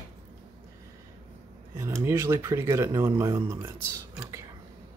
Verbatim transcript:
And I'm usually pretty good at knowing my own limits. Okay.